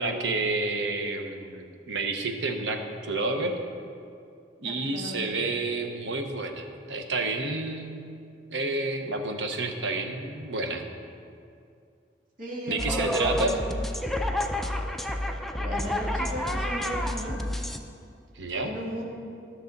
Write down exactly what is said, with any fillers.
La que me dijiste, Black Clover, La y se Clover. ve muy buena. Está bien, eh, la puntuación está bien, buena. Sí, ¿De qué se es. trata? Bueno, los chicos que son pequeños ¿Ya? tienen un